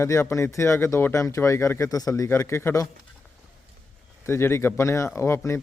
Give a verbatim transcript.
ਇਹਦੀ ਆਪਣੀ ਇੱਥੇ ਆ ਕੇ ਦੋ ਟਾਈਮ ਚਵਾਈ ਕਰਕੇ ਤਸੱਲੀ ਕਰਕੇ ਖੜੋ। ਤੇ ਜਿਹੜੀ ਗੱਬਣ ਆ ਉਹ ਆਪਣੀ